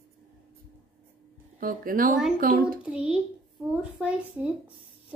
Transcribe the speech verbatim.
Okay, now one, count. two, three, four, five, six.